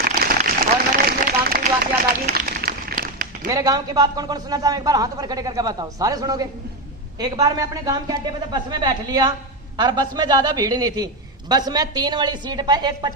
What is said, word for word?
और मैंने अपने गांव की बात याद आ गई। मेरे गांव की बात कौन कौन सुना था, एक बार हाथ पर खड़े करके बताओ, सारे सुनोगे। एक बार मैं अपने गांव के अड्डे पे बस में बैठ लिया और बस में ज्यादा भीड़ नहीं थी। बस में तीन वाली सीट पर एक